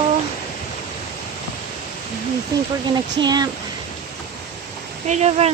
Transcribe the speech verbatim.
I think we're gonna camp right over